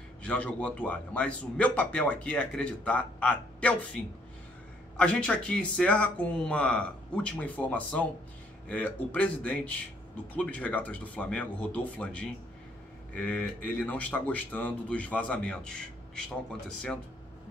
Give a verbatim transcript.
já jogou a toalha. Mas o meu papel aqui é acreditar até o fim. A gente aqui encerra com uma última informação. É, o presidente do Clube de Regatas do Flamengo, Rodolfo Landim, é, ele não está gostando dos vazamentos que estão acontecendo